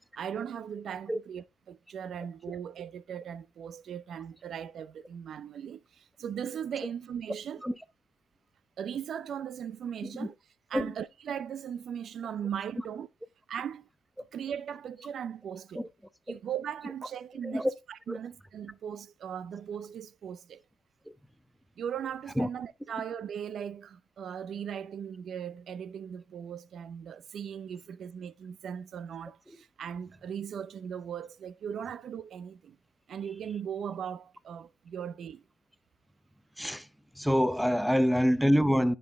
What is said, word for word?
I don't have the time to create a picture and go edit it and post it and write everything manually. So this is the information, research on this information and rewrite this information on my tone and create a picture and post it. You go back and check in next five minutes and post uh, the post is posted. You don't have to spend an entire day like uh, rewriting it, editing the post, and uh, seeing if it is making sense or not, and researching the words. Like you don't have to do anything, and you can go about uh, your day. So I, I'll I'll tell you one